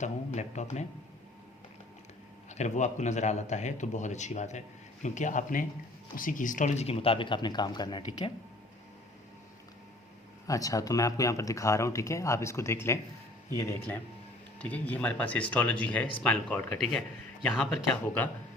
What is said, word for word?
हूँ लैपटॉप में। अगर वो आपको नज़र आ जाता है तो बहुत अच्छी बात है, क्योंकि आपने उसी की हिस्टोलॉजी के मुताबिक आपने काम करना है, ठीक है। अच्छा, तो मैं आपको यहाँ पर दिखा रहा हूँ, ठीक है, आप इसको देख लें, ये देख लें, ठीक है। ये हमारे पास हिस्टोलॉजी है स्पाइनल कॉर्ड का, ठीक है। यहाँ पर क्या होगा